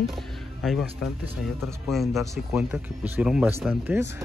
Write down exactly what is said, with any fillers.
Hay bastantes, allá atrás pueden darse cuenta que pusieron bastantes.